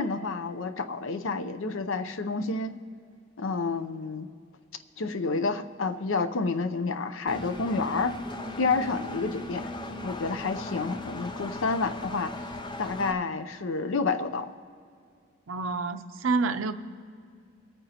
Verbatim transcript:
的话，我找了一下，也就是在市中心，嗯，就是有一个呃比较著名的景点海德公园边上有一个酒店，我觉得还行。我们住三晚的话，大概是六百多刀。啊，三晚六，